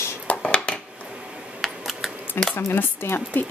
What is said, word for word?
And so I'm going to stamp the